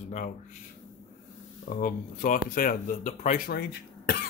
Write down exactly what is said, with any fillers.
dollars. Um, so like I said, the, the price range